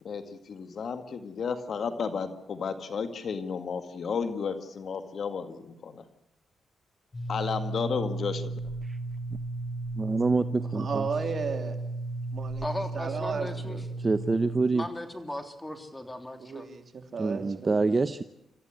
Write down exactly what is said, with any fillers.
مهدی فیروزه هم که دیگه فقط با بچه های کینو مافیا و یو اف سی مافیا بازی میکنه، علمدار اونجا شده. منو مد میکنم آقای مالک. آقا پس من بهتون چه سری فوری من بهتون باسپورس دادم بچه. چه خبر؟ درگشت